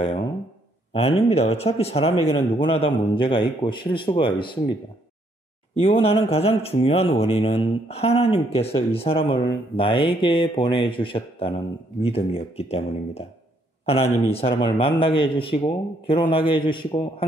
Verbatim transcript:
아닙니다. 어차피 사람에게는 누구나 다 문제가 있고 실수가 있습니다. 이혼하는 가장 중요한 원인은 하나님께서 이 사람을 나에게 보내주셨다는 믿음이 없기 때문입니다. 하나님이 이 사람을 만나게 해주시고 결혼하게 해주시고